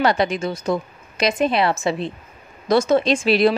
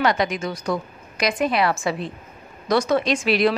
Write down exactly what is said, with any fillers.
माता दी दोस्तों, कैसे हैं आप सभी दोस्तों। इस वीडियो में